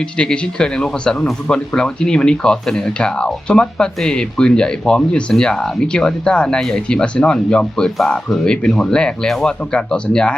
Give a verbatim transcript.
ที่เด็กชิดเคยในโลกข่าวสารลูกหนังฟุตบอลที่คุณรับไว้ที่นี่วันนี้ขอเสนอข่าวโทมัส ปาเต้ปืนใหญ่พร้อมยืดสัญญามิเกล อาร์เตต้านายใหญ่ทีมอาร์เซนอลยอมเปิดปากเผยเป็นหนแรกแล้วว่าต้องการต่อสัญญา